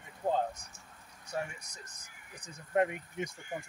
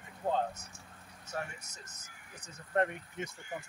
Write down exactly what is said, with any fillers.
requires. So it's, it's, it is a very useful concept.